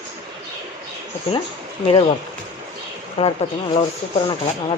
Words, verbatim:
பார்த்திங்கன்னா mirror work colour பார்த்திங்கன்னா நல்ல ஒரு சூப்பரான கலர். நல்லா